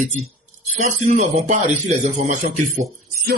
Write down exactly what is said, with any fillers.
Soit si nous n'avons pas reçu les informations qu'il faut. Si